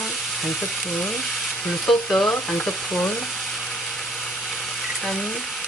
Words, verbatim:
반 스푼, 굴소스 반 스푼, 한